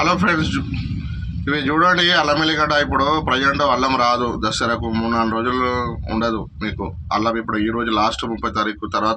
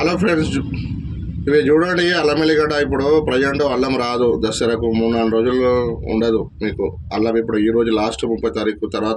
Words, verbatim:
Hello friends, ఇవి చూడండి అల్లం ఎల్లిగడ్డ. ఇప్పుడు ప్రజెంట్ అల్లం రాదు, దసరాకు మూడు నాలుగు రోజులు ఉండదు మీకు అల్లం. ఇప్పుడు ఈ రోజు లాస్ట్ ముప్పై తారీఖు తర్వాత